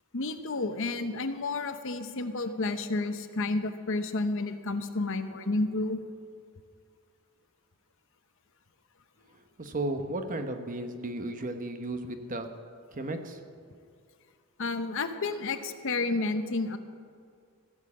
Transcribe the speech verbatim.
Me too, and I'm more of a simple pleasures kind of person when it comes to my morning brew. So, what kind of beans do you usually use with the Chemex? Um, I've been experimenting